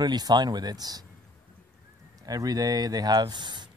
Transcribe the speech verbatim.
really fine with it. Every day they have